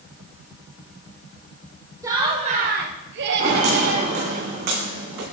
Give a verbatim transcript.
Thomas!